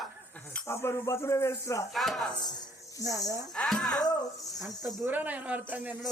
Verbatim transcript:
అప్పుడు బతుడే వేస్తా నాదా అంత దూరం ఆయన పడతాను నేను